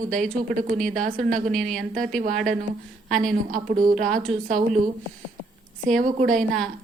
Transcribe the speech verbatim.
దయచూపుటకు నీ దాసుడునగు నేను ఎంతటి వాడను అనెను. అప్పుడు రాజు సౌలు సేవకుడైన